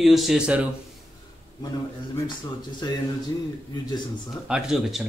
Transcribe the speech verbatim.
Use చేశారు? మనం elements లో వచ్చేసి ఎనర్జీ యూజ్ చేసాం సార్. అటు చూపించండి.